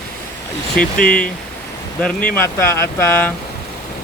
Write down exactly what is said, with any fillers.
शेती, धरणी माता आता